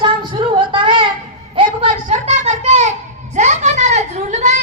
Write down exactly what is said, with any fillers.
Song शुरू होता है, एक बार श्रद्धा करके जय का नारा जरूर लगाएं।